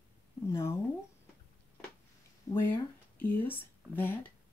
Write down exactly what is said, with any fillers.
No. Where is that